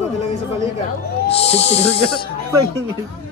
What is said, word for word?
Lagi sa balikat.